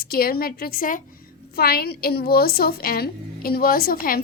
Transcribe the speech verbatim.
Square matrix है। Find inverse of m, inverse of m